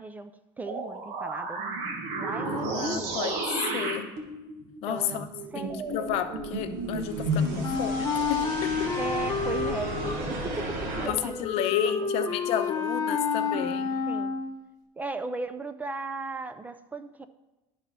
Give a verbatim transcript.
região que tem muita empanada. Lá é uma ah, pode ser. Nossa, então, você tem que provar, porque a gente tá ficando com fome. É, pois é. Doce de leite, as medialunas também. Sim. É, eu lembro da, das panquecas.